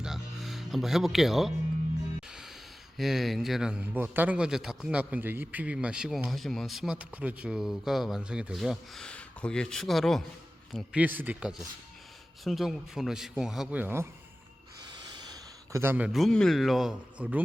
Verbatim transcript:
한번 해볼게요. 예, 이제는 뭐 다른 거 이제 다 끝났고 이제 이피비만 시공하시면 스마트 크루즈가 완성이 되고요. 거기에 추가로 비에스디까지 순정 부품을 시공하고요. 그 다음에 룸밀러 룸